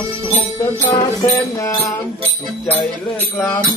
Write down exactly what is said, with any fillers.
คงเป็นตาแสนงามใจเลิกลาม